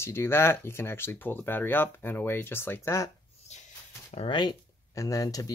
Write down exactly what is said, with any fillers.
to do that, you can actually pull the battery up and away just like that. All right, and then to be